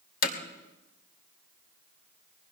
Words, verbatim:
(no speech)